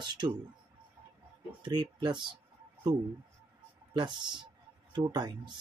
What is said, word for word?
two, three plus two plus two times